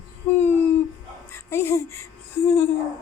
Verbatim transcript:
Ay,